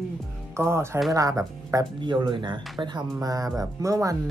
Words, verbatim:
ก็ใช้เวลาแบบแป๊บเดียวเลยนะไปทำมาแบบเมื่อวัน